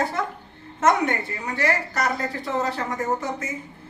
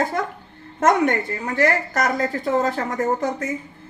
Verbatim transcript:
असं राहून द्यायची, म्हणजे कारल्याची चव रशामध्ये उतरते